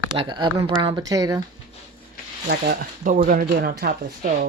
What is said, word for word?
like an oven brown potato. Like a, but we're going to do it on top of the stove.